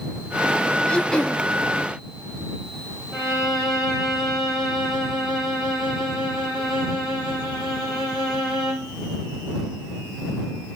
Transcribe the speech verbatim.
(no speech)